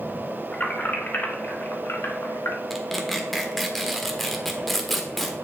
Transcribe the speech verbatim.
(no speech)